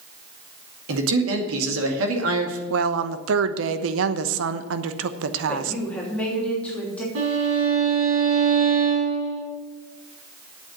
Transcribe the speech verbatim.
And the two end pieces of a heavy iron... Well, on the third day, the youngest son undertook the task. But you have made it into a...